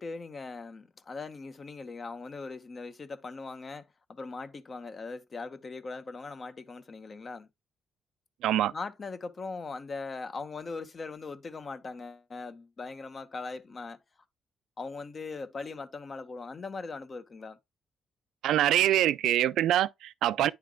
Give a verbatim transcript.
வந்துட்டு நீங்க அதான் நீங்க சொன்னீங்க இல்லையா? அவங்க வந்து ஒரு இந்த விஷயத்த பண்ணுவாங்க. அப்புறம் மாட்டிக்குவாங்க. அதாவது யாருக்கும் தெரியக்கூடாதுன்னு பண்ணுவாங்க. ஆனா மாட்டிக்குவாங்கன்னு சொன்னீங்க இல்லைங்களா? ஆமா. மாட்டுனதுக்கப்புறம் அந்த அவங்க வந்து ஒரு சிலர் வந்து ஒத்துக்க மாட்டாங்க. பயங்கரமா கலாய் ம அவங்க வந்து பழிய மத்தவங்க மேல போடுவாங்க. அந்த மாரி எதுவும் அனுபவம் இருக்குங்களா? ஆ நெறையவே இருக்கு. எப்டின்னா, நான் பண்